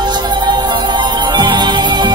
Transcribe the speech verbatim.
(no speech)